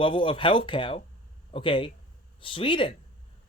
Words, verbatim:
level of healthcare, okay, Sweden